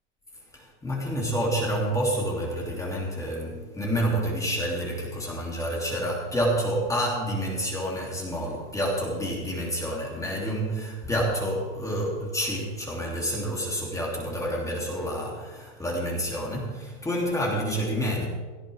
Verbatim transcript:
Ma che ne so, c'era un posto dove praticamente nemmeno potevi scegliere che cosa mangiare, c'era piatto A dimensione small, piatto B dimensione medium, piatto eh, C, cioè meglio, è sempre lo stesso piatto, poteva cambiare solo la, la dimensione. Tu entravi e dicevi medio,